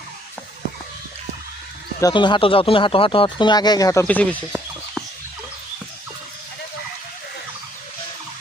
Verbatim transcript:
যাও তুমি হাঁটো, যাও তুমি হাঁটো হাঁটো হাঁটো, তুমি আগে আগে হাঁটো, পিছিয়ে পিছিয়ে।